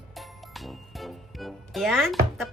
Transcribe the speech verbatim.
Ayan.